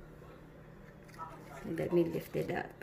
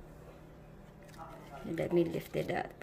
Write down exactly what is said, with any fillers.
let me lift it up.